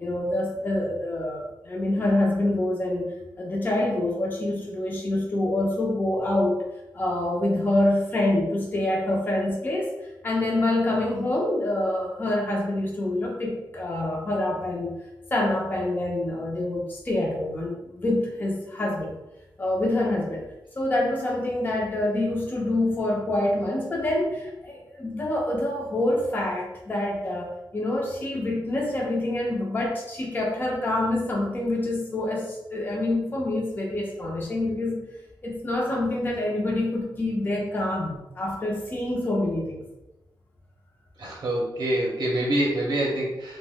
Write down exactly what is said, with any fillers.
you know, the the, the I mean, her husband goes and uh, the child goes, what she used to do is she used to also go out uh, with her friend to stay at her friend's place, and then while coming home, uh, her husband used to, you know, pick uh, her up and son up, and then uh, they would stay at home and with his husband, uh, with her husband. So that was something that uh, they used to do for quite months. But then the the whole fact that uh, you know, she witnessed everything, and but she kept her calm is something which is so as I mean, for me it's very astonishing, because it's not something that anybody could keep their calm after seeing so many things. Okay, okay. Maybe, maybe I think